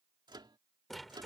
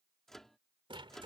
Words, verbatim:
(no speech)